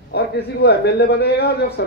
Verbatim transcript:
और किसी को एमएलए बनेगा जब